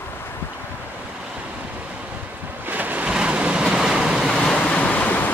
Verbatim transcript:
(no speech)